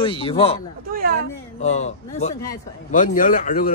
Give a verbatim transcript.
衣服。对呀。嗯，能生开春。我娘俩就搁。